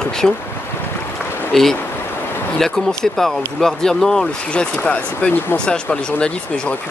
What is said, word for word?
construction. Et il a commencé par vouloir dire non, le sujet c'est pas, c'est pas uniquement ça, je parle des journalistes, mais j'aurais pu